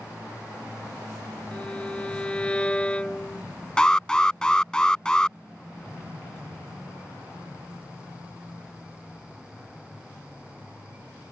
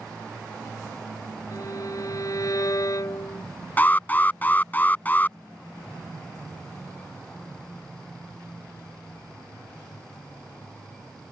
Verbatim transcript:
(no speech)